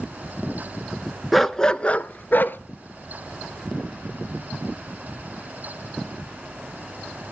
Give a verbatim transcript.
(no speech)